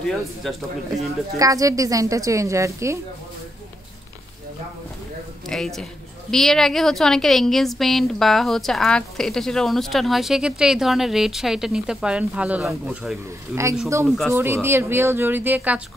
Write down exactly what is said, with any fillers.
just আপনি ডিজাইনটা change কাজের ডিজাইনটা চেঞ্জ আর কি এই যে বিয়ের আগে হচ্ছে অনেকের এনগেজমেন্ট বা হচ্ছে আগ এটা সেটা অনুষ্ঠান হয় সেই ক্ষেত্রে এই ধরনের রেড শাড়িটা নিতে পারেন ভালো লাগবে একদম জড়ি দিয়ে রিয়েল জড়ি দিয়ে কাজ